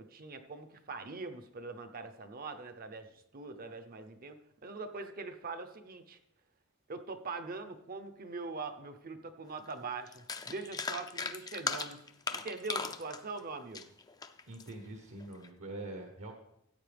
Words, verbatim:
tinha como que faríamos para levantar essa nota, né, através de estudo, através de mais empenho, mas a outra coisa que ele fala é o seguinte: eu estou pagando, como que meu, meu filho está com nota baixa? Veja só que nós chegamos. Entendeu a situação, meu amigo? Entendi sim, meu amigo. É,